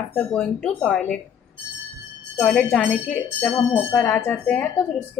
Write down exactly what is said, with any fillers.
After going to toilet. Toilet जाने के जब हम होकर आ जाते हैं तो फिर उसके